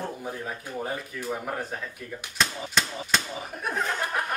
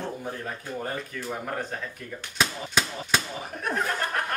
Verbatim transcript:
مري لكن ولا الكي ومرة ساحب كيكا